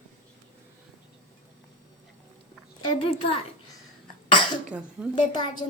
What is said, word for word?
Öbür par deterjan